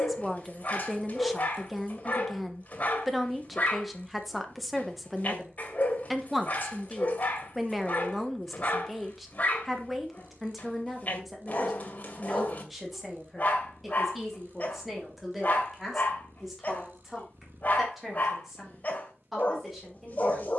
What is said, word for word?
Missus Wardour had been in the shop again and again, but on each occasion had sought the service of another, and once, indeed, when Mary alone was disengaged, had waited until another was at liberty. No one should say of her, "It was easy for a snail to live at the castle," his tall talk that turned to his son. Opposition invariably